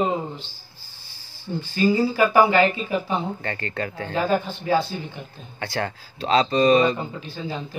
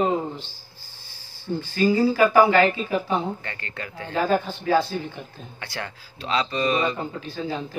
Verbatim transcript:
तो सिंगिंग करता हूँ, गायकी करता हूँ। गायकी करते हैं, ज्यादा खास ब्यासी भी करते हैं। अच्छा, तो आप कंपटीशन जानते